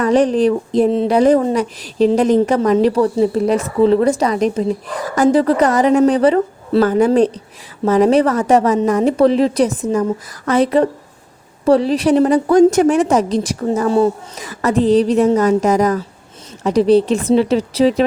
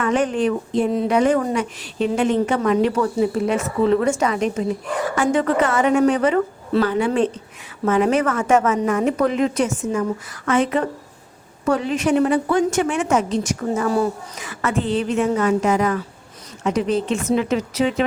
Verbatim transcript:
అలే లేవు, ఎండలే ఉన్నాయి. ఎండలు ఇంకా మండిపోతున్నాయి. పిల్లల స్కూల్ కూడా స్టార్ట్ అయిపోయినాయి. అందుకు కారణం ఎవరు? మనమే. మనమే వాతావరణాన్ని పొల్యూట్ చేస్తున్నాము. ఆ యొక్క పొల్యూషన్ని మనం కొంచెమైనా తగ్గించుకుందాము. అది ఏ విధంగా అంటారా? అటు వెహికల్స్ ఉన్నట్టు